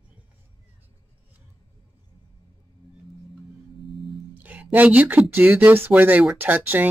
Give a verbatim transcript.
Now you could do this where they were touching.